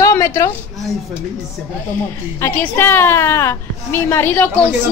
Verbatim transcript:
Ay, feliz, siempre estamos aquí. Aquí está mi marido con su